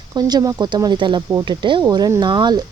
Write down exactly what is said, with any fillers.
கொஞ்சமாக கொத்தமல்லி தழை போட்டுட்டு ஒரு நாலு